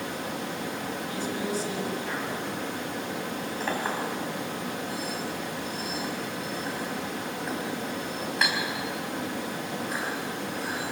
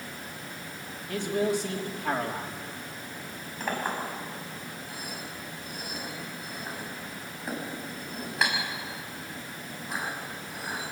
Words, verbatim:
This will see paradigm.